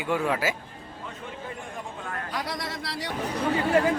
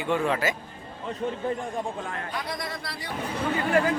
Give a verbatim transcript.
গরু হাটে।